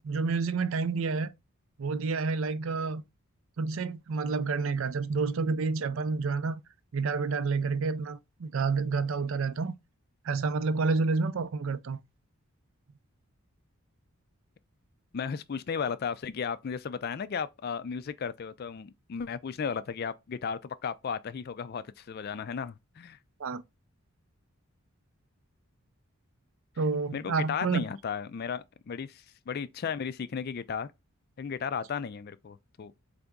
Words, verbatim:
जो म्यूजिक में टाइम दिया है वो दिया है लाइक खुद से मतलब करने का। जब दोस्तों के बीच अपन जो है ना गिटार विटार लेकर के अपना गा गाता उता रहता हूँ, ऐसा मतलब कॉलेज वॉलेज में परफॉर्म करता हूँ। मैं बस पूछने ही वाला था आपसे कि आपने जैसे बताया ना कि आप म्यूजिक करते हो, तो मैं पूछने वाला था कि आप गिटार तो पक्का आपको आता ही होगा बहुत अच्छे से बजाना, है ना? हाँ। तो मेरे को आप गिटार नहीं आता है। मेरा बड़ी बड़ी इच्छा है मेरी सीखने की गिटार, लेकिन गिटार आता नहीं है मेरे को तो।